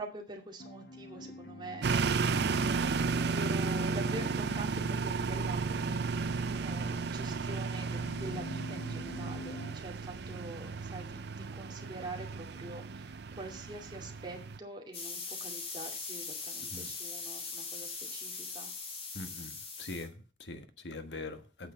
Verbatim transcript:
proprio per questo motivo, secondo me, è davvero importante proprio per la eh, gestione de- della vita in generale, cioè il fatto, sai, di, di considerare proprio qualsiasi aspetto e non focalizzarsi esattamente Mm. su uno, su una cosa specifica. Mm, mm. Sì, sì, sì, è vero, è